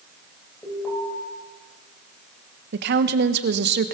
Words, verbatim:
The countenance was a superb